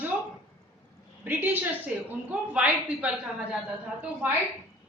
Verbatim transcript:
जो ब्रिटिशर्स थे उनको व्हाइट पीपल कहा जाता था। तो व्हाइट